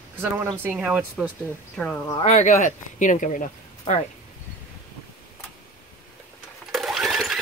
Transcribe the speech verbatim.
Because I don't want them seeing how it's supposed to turn on and off. Alright, go ahead. You don't come right now. Alright.